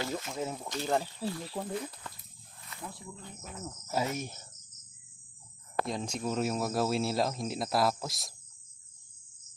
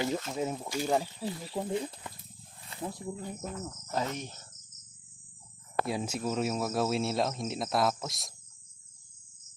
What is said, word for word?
Ayo, makanya yung bukiran. Ay, may kuwan ba yun? Oh, siguro nito ano. Ay, yan siguro yung gagawin nila. Oh, hindi natapos.